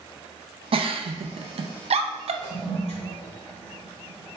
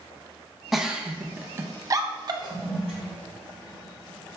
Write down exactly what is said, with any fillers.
(no speech)